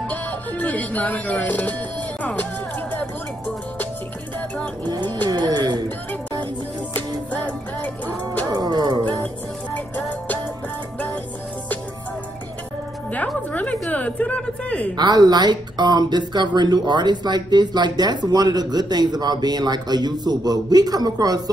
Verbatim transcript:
It's Monica right there. Oh. That was really good. ten out of ten. I like um, discovering new artists like this. Like, that's one of the good things about being like a YouTuber. We come across so